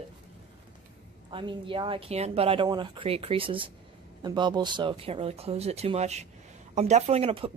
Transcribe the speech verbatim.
I mean, yeah, I can, but I don't want to create creases and bubbles, so can't really close it too much. I'm definitely going to put